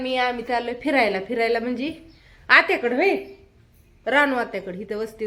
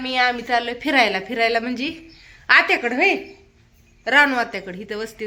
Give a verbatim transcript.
मी आम्ही चाललोय फिरायला फिरायला म्हणजे आत्याकडे होय रानू आत्याकडे इथं वस्ती